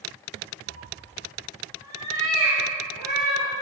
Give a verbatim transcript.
(no speech)